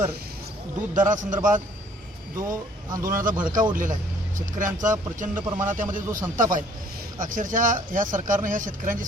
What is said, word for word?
दूध दरासंदर्भात जो आंदोलनाचा भडका उडलेला आहे, शेतकऱ्यांचा प्रचंड प्रमाणात त्यामध्ये जो संताप आहे, अक्षरशः ह्या सरकारने ह्या शेतकऱ्यांची